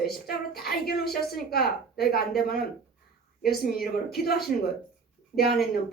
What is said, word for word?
십자가로 다 이겨놓으셨으니까 너희가 안 되면은 예수님 이름으로 기도하시는 거예요. 내 안에 있는